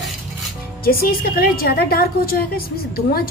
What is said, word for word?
जैसे इसका कलर ज्यादा डार्क हो जाएगा, इसमें से धुआं